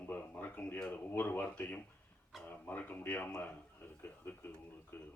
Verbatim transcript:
ரொம்ப மறக்க முடியாத ஒவ்வொரு வார்த்தையும் மறக்க முடியாமல் இருக்குது. அதுக்கு உங்களுக்கு